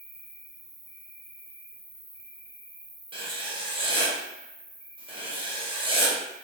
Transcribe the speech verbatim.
(no speech)